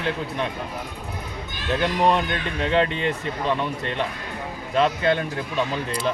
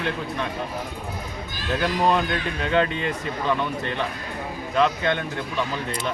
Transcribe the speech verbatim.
వచ్చినాక Jaganmohan Reddy mega DSC ఎప్పుడు announce చేయాల, జాబ్ క్యాలెండర్ ఎప్పుడు అమలు చేయాల,